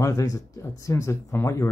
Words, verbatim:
One of the things, it seems that from what you were